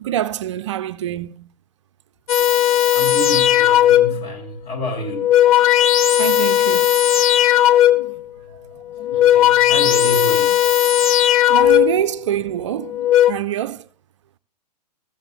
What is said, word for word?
Good afternoon. How are you doing? I'm doing okay. I'm doing fine. How about you? Fine, thank you. Okay. How's your day going? My day is going well. And yours?